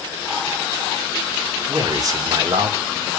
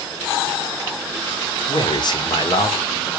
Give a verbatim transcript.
Where is it, my love?